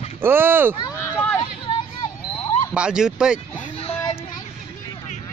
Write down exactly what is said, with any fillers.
ơ bal dứt pe